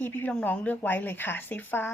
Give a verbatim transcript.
ที่พี่ๆน้องๆเลือกไว้เลยค่ะสีฟ้า